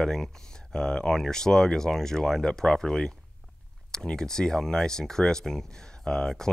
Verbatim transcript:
setting uh, on your slug as long as you're lined up properly. And you can see how nice and crisp and uh, clean